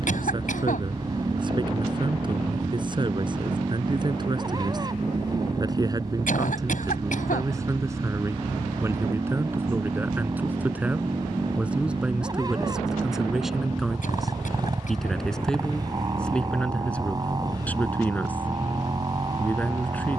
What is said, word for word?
He said further, speaking affirmatively of his services and his interestedness, that he had been contented with a very slender salary when he returned to Florida, and truth to tell, was used by Mister Willis with consideration and kindness, eating at his table, sleeping under his roof, between us. We then retreated